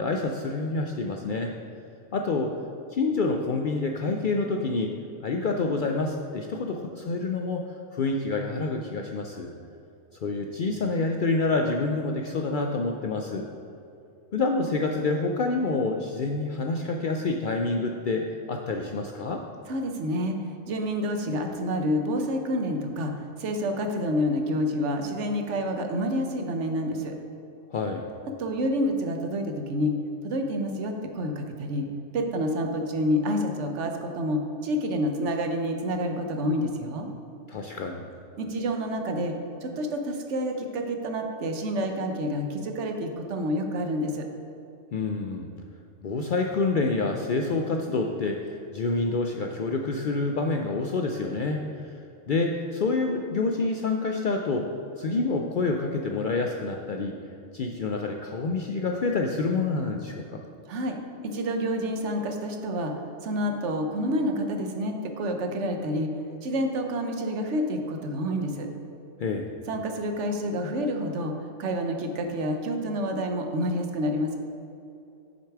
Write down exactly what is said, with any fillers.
挨拶するようにはしていますね。あと、近所のコンビニで会計の時にありがとうございますって一言添えるのも雰囲気が和らぐ気がします。そういう小さなやりとりなら自分でもできそうだなと思ってます。普段の生活で他にも自然に話しかけやすいタイミングってあったりしますか？そうですね。住民同士が集まる防災訓練とか清掃活動のような行事は自然に会話が生まれやすい場面なんです。はあと、郵便物が届いた時に届いていますよって声をかけたり、ペットの散歩中に挨拶を交わすことも地域でのつながりにつながることが多いんですよ。い。確かに。日常の中でちょっとした助け合いがきっかけとなって信頼関係が築かれていくこともよくあるんです。うん。防災訓練や清掃活動って住民同士が協力する場面が多そうですよね。で、そういう行事に参加した後、次も声をかけてもらいやすくなったり、地域の中で顔見知りが増えたりするものなんでしょうか？はい。一度行事に参加した人は、その後、この前の方ですねって声をかけられたり、自然と顔見知りが増えていくことが多いんです。ええ。参加する回数が増えるほど、会話のきっかけや共通の話題も生まれやすくなります。